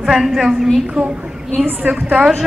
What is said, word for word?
wędrowniku, instruktorze.